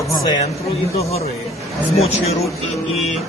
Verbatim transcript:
центру і до гори. Змочуй руки і